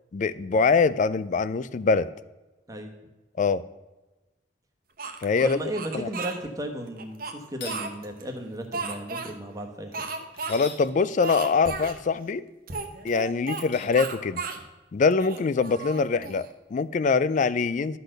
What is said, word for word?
ب- بعاد عن الب... عن وسط البلد. ايوه. اه. فهي طب ما لازم ايه، ما تيجي تكون. نرتب طيب ونشوف كده، نتقابل نرتب نخرج مع بعض في اي حته. خلاص، طب بص، انا اعرف واحد صاحبي يعني ليه في الرحلات وكده، ده اللي ممكن يظبط لنا الرحله. ممكن ارن عليه ينزل